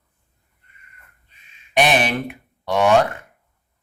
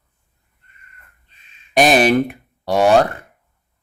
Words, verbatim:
and or